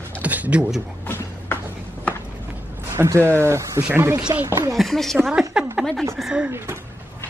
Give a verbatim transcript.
جوا جوا. انت وش عندك؟ انا جاي كذا اتمشى وراكم ما ادري ايش اسوي.